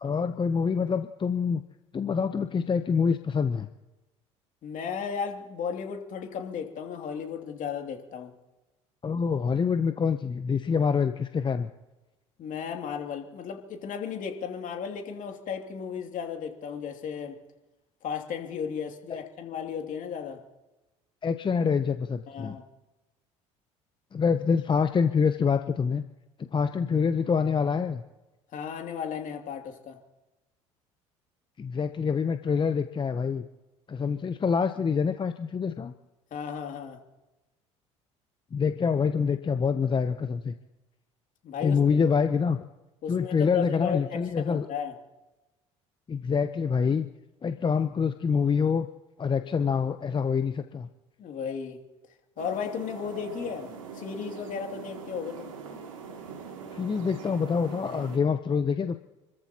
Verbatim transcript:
और कोई मूवी मतलब तुम तुम बताओ तुम्हें किस टाइप की मूवीज पसंद है? मैं यार बॉलीवुड थोड़ी कम देखता हूँ, मैं हॉलीवुड ज़्यादा देखता हूँ। ओह, हॉलीवुड में कौन सी, डीसी या मार्वल, किसके फैन है? मैं मार्वल मतलब इतना भी नहीं देखता मैं मार्वल, लेकिन मैं उस टाइप की मूवीज़ ज़्यादा देखता हूँ, जैसे फास्ट एंड फ्यूरियस जो एक्शन वाली होती है ना ज़्यादा। एक्शन एडवेंचर पसंद है तुम्हें? हाँ। अगर जैसे फास्ट एंड फ्यूरियस की बात की तुमने, तो फास्ट एंड फ्यूरियस भी तो आने वाला है। हाँ आने वाला है नया पार्ट उसका। एग्जैक्टली exactly, अभी मैं ट्रेलर देख के आया भाई। कसम से, उसका लास्ट सीरीजन है फास्ट एंड फ्यूरियस का। हाँ हाँ हाँ। देख के आओ भाई, तुम देख के आओ, बहुत मजा आएगा कसम से। भाई ये मूवी उसमें जब आएगी ना, तो उसमें तो ट्रेलर देखा ना, डबल लिटरली एक्शन ऐसा। होता है। एग्जैक्टली exactly भाई। भाई टॉम क्रूज की मूवी हो और एक्शन ना हो, ऐसा हो ही नहीं सकता। वही। और भाई तुमने वो देखी है, सीरीज वगैरह तो देखते होगे तुम। सीरीज देखता हूँ, बताओ बताओ, गेम ऑफ थ्रोन्स देखे तो?